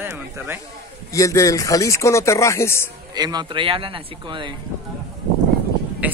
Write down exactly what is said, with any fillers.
¿De Monterrey? ¿Y el del Jalisco no te rajes? En Monterrey hablan así como de...